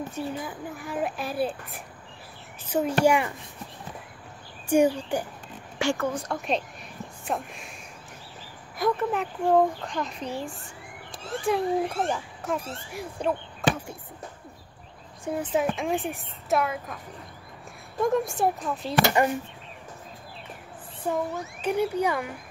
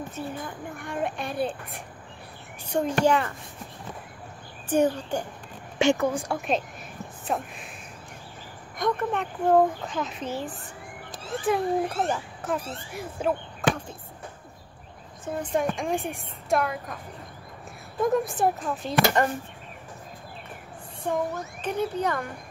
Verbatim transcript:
do not know how to edit. So yeah, deal with it. Pickles. Okay, so welcome back, little coffees. What am I gonna call y'all? Coffees. Little coffees. So I'm gonna start. I'm gonna say Star Coffee. Welcome, Star Coffees. Um. So we're gonna be um.